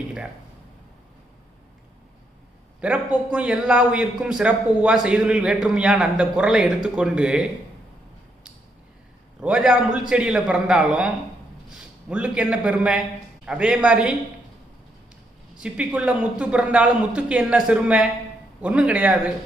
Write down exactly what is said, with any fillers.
பிறப்புக்கும் எல்லா உயிர்க்கும் சிறப்புவா செய்தொழில் வேற்றுமையான அந்த குறளை எடுத்துக்கொண்டு ரோஜா முள் செடியில் பிறந்தாலும் முள்ளுக்கு என்ன பெருமை, அதே மாதிரி சிப்பிக்குள்ள முத்து பிறந்தாலும் முத்துக்கு என்ன சிறுமை, ஒன்றும் கிடையாது.